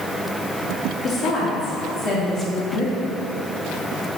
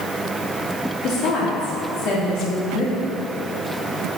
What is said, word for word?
Besides, said Miss Woodford,